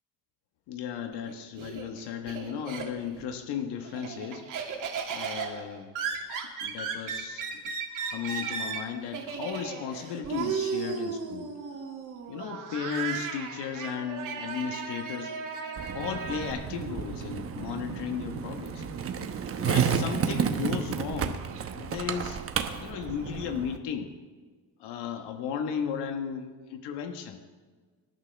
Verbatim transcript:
Yeah, that's very well said. And you know, another interesting difference is uh, that was coming into my mind that how responsibility is shared in school. You know, parents, teachers, and administrators all play active roles in monitoring your progress. If something goes wrong, there is, you know, usually a meeting, uh, a warning, or an intervention.